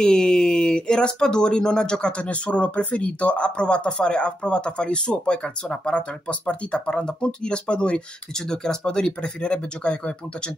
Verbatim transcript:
e, e Raspadori non ha giocato nel suo ruolo preferito, ha provato a fare, ha provato a fare il suo. Poi Calzona ha parlato nel post partita parlando appunto di Raspadori, dicendo che Raspadori preferirebbe giocare come punta centrale